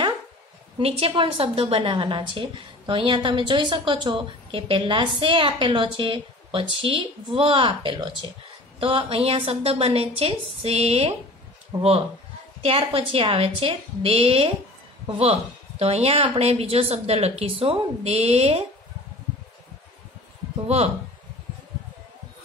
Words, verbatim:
નીચે પણ શબ્દો બનાવવાના છે। તો અહીંયા તમે જોઈ શકો છો કે પહેલા સે આપેલો છે, પછી વ આપેલો છે। તો અહીંયા શબ્દ બને છે સે વ, ત્યાર પછી આવે છે દે વ। તો અહીંયા આપણે બીજો શબ્દ લખીશું દે વ।